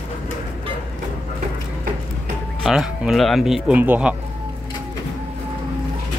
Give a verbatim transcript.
Alah, mula ambil um bohak.